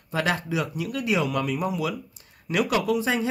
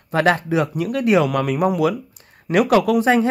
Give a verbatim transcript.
và đạt được những cái điều mà mình mong muốn. Nếu cầu công danh